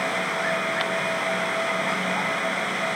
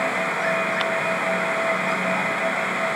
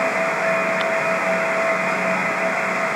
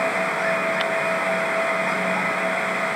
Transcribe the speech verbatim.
(no speech)